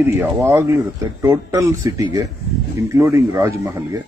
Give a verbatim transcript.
ಇದು ಯಾವಾಗಲೂ ಇರುತ್ತೆ ಟೋಟಲ್ ಸಿಟಿಗೆ ಇನ್ಕ್ಲೂಡಿಂಗ್ ರಾಜ್ ಮಹಲ್ಗೆ